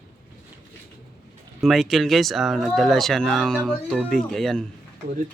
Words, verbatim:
Michael guys, uh, nagdala siya ng tubig. Ayan.